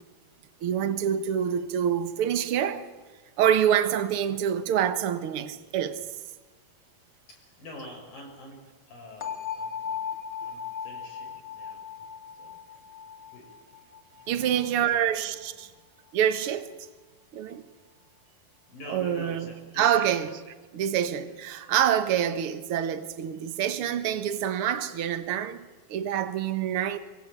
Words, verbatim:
You want to to to finish here, or you want something to to add something ex- else? No, I, I'm I'm uh I'm I'm I'm finishing now. So we You finish your sh- your shift, you mean? no no no. Or It's a, this ah, okay, session. this session. Ah, okay, okay. So let's finish this session. Thank you so much, Jonathan. It has been nice